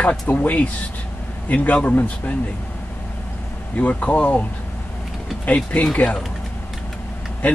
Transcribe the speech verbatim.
cut the waste in government spending. You are called a pinko.